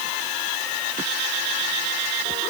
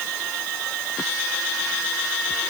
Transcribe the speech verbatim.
(no speech)